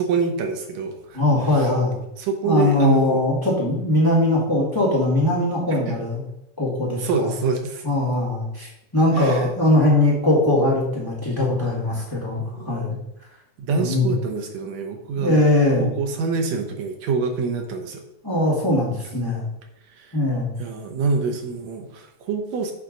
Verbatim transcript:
そこに行ったんですけど、あ、はいはい。あそこで、あの、のーちょっと南の方、京都の南の方にある高校ですそうです、か？そうです。ああ、なんか、あの辺に高校があるっていうのは聞いたことありますけど、はい。う男子校だったん。んですけどね、僕が高校ええ、さんねん生の時に共学になったんですよ。ああ、そうなんですね。ええ、いやー、なので、その、高校